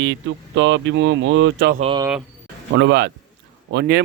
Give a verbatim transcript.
তুক্ত বিমুমুচঃ। অনুবাদ, অন্যের